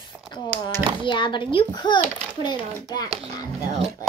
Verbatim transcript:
Oh, yeah, but you could put it on a backpack, though, but